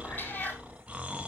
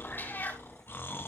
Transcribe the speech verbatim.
(no speech)